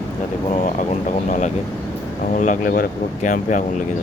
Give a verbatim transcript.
যাতে কোনো আগুন টাগুন না লাগে। আগুন লাগলে এবারে পুরো ক্যাম্পে আগুন লেগে যাবে।